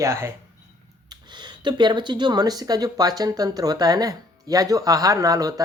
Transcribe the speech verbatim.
क्या है। तो प्यारे बच्चे, जो मनुष्य का जो पाचन तंत्र होता है ना, या जो आहार नाल होता है